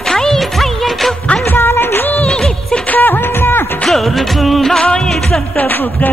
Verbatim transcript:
జరుగుతున్నాయి జంట బుగ్గ